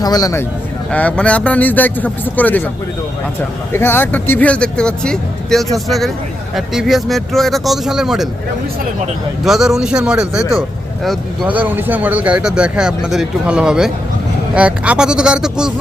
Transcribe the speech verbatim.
ঝামেলা নাই, মানে আপনারা নিজ দায়িত্ব সব কিছু করে দেবেন। আচ্ছা, এখানে আরেকটা টিভিএস দেখতে পাচ্ছি, তেল সাশ্রয়কারী টিভিএস মেট্রো। এটা কত সালের মডেল? দু হাজার উনিশের মডেল, তাই তো? দু হাজার উনিশের মডেল গাড়িটা দেখায় আপনাদের একটু ভালোভাবে। আপাতত গাড়ি তো